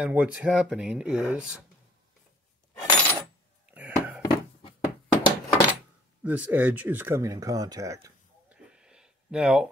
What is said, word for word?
And what's happening is this edge is coming in contact. Now,